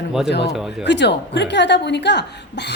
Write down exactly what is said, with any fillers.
맞아, 맞아, 맞아. 그죠? 네. 그렇게 하다 보니까 막